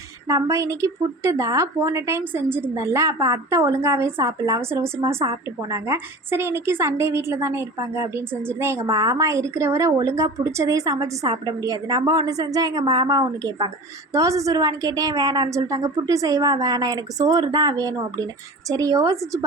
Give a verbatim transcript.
நம்ம இன்றைக்கி புட்டு தான் போன டைம் செஞ்சுருந்தேன்ல, அப்போ அத்தை ஒழுங்காகவே சாப்பிட்ல, அவசர அவசரமாக சாப்பிட்டு போனாங்க. சரி இன்றைக்கி சண்டே வீட்டில் தானே இருப்பாங்க அப்படின்னு செஞ்சுருந்தேன். எங்கள் மாமா இருக்கிறவரை ஒழுங்காக பிடிச்சதே சமைச்சு சாப்பிட முடியாது. நம்ம ஒன்று செஞ்சால் எங்கள் மாமா ஒன்று கேட்பாங்க. தோசை சுடுவான்னு கேட்டேன், வேணான்னு சொல்லிட்டாங்க. புட்டு செய்வா, வேணாம் எனக்கு சோறு தான் வேணும் அப்படின்னு. சரி யோசிச்சு